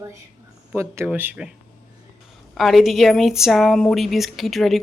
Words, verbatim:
পড়তে বসবে। আর এদিকে আমি চা মুড়ি বিস্কিট রেডি